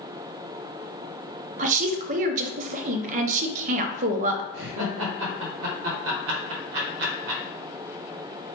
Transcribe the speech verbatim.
But she's clear just the same, and she can't fool up.